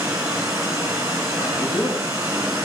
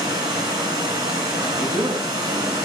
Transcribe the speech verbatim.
Itu